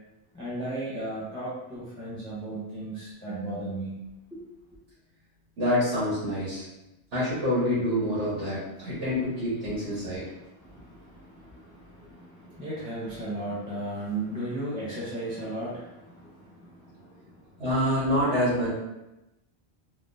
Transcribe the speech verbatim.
and I uh, talk to friends about things that bother me. That sounds nice. I should probably do more of that. I tend to keep things inside. It helps a lot. Uh, do you exercise a lot? Uh, not as much